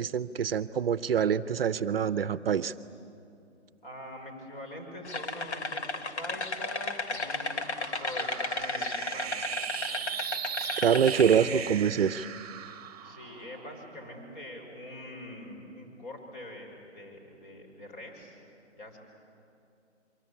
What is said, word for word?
existen que sean como equivalentes a decir una bandeja paisa? Um, equivalentes a una bandeja paisa. Carne de churrasco, ¿cómo es eso? Sí, es básicamente un, un corte de, de, de, de res, ya